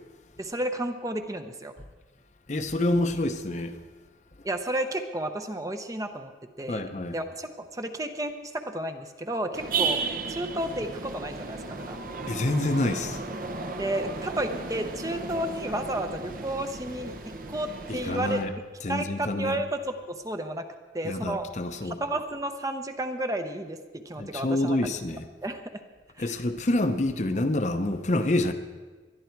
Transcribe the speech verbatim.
でそれで観光できるんですよ。え、それ面白いですね。いや、それ結構私も美味しいなと思ってて、はいはい、で私もそれ経験したことないんですけど、結構中東って行くことないじゃないですか、普段。え、全然ないです。でかといって中東にわざわざ旅行しに行こうって言われる行きたいかって言われるとちょっとそうでもなくて、そのはたバスのさんじかんぐらいでいいですっていう気持ちが私の中にあって、ちょうどいいですね。え、それプラン ビー というよりなんならもうプラン エー じゃない